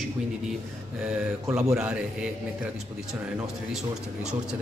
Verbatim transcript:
quindi di eh, collaborare e mettere a disposizione le nostre risorse, le risorse